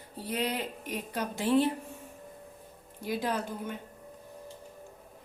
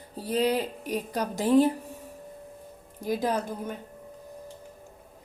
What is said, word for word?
ये एक कप दही है, ये डाल दूंगी मैं।